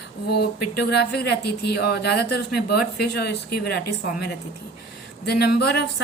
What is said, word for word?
वो पिक्टोग्राफिक रहती थी और ज्यादातर उसमें बर्ड फिश और इसकी वैरायटीज फॉर्म में रहती थी। The number of